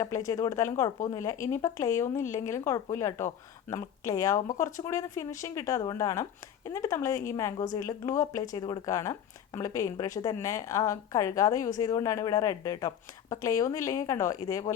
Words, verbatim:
Apply ചെയ്ത് കൊടുത്താലും കുഴപ്പമൊന്നുമില്ല. ഇനിയിപ്പോൾ ക്ലേ ഒന്നും ഇല്ലെങ്കിലും കുഴപ്പമില്ല കേട്ടോ. നമുക്ക് ക്ലേ ആകുമ്പോൾ കുറച്ചും കൂടി ഒന്ന് ഫിനിഷിങ് കിട്ടും, അതുകൊണ്ടാണ്. എന്നിട്ട് നമ്മൾ ഈ മാംഗോ സീഡിൽ ഗ്ലൂ അപ്ലൈ ചെയ്ത് കൊടുക്കുകയാണ്. നമ്മൾ പെയിൻറ്റ് ബ്രഷ് തന്നെ കഴുകാതെ യൂസ് ചെയ്തുകൊണ്ടാണ് ഇവിടെ റെഡ് കേട്ടോ. അപ്പോൾ ക്ലേ ഒന്നും ഇല്ലെങ്കിൽ കണ്ടോ ഇതേപോലെ